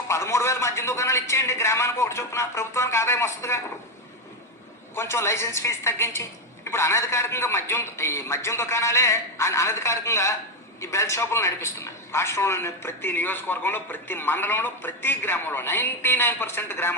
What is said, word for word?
పదమూడు వేల మద్యం దుకాణాలు ఇచ్చేయండి, గ్రామానికి ఒకటి చొప్పున, ప్రభుత్వానికి ఆదాయం వస్తుందిగా. కొంచెం లైసెన్స్ ఫీజు తగ్గించి, ఇప్పుడు అనధికారికంగా మద్యం ఈ మద్యం దుకాణాలే అనధికారికంగా ఈ బెల్ట్ షాపులు నడిపిస్తున్నాయి రాష్ట్రంలోని ప్రతి నియోజకవర్గంలో, ప్రతి మండలంలో, ప్రతి గ్రామంలో. నైన్టీ నైన్ పర్సెంట్ గ్రామం